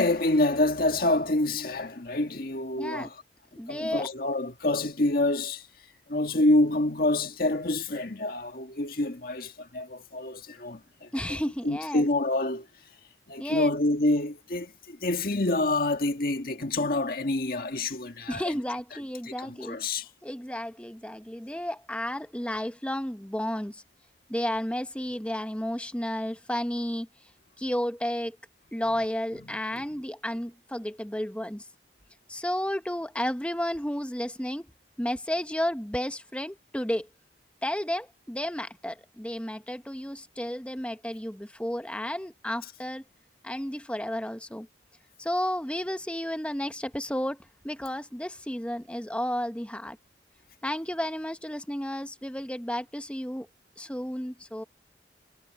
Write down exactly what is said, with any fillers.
I mean, that, that's that's how things happen, right? You Yeah, uh, come they across a lot of gossip dealers, and also you come across a therapist friend uh, who gives you advice but never follows their own. Like they think they yes, know it all. Like you know, yes, they they they, they feel uh, they, they they can sort out any uh, issue and uh, anything that exactly, they come exactly, across. exactly, exactly. They are lifelong bonds. They are messy, they are emotional, funny, chaotic, loyal, and the unforgettable ones. So, to everyone who's listening, message your best friend today. Tell them they matter. They matter to you still, they matter you before and after and the forever also. So, we will see you in the next episode because this season is all the heart. Thank you very much to listening us. We will get back to see you soon. So